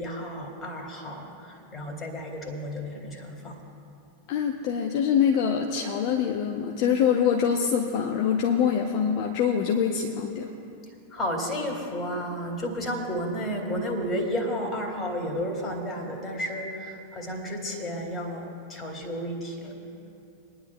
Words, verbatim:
一号、二号，然后再加一个周末就连着全放。啊，对，就是那个桥的理论嘛，就是说如果周四放，然后周末也放的话，周五就会一起放掉。好幸福啊，就不像国内，国内五月一号、二号也都是放假的，但是好像之前要调休一天。